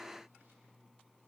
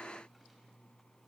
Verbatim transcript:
(no speech)